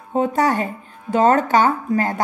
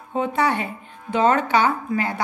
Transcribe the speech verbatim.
होता है। दौड़ का मैदान